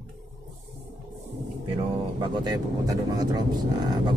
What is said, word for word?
Pero bago tayo pupunta doon mga trops, uh, bago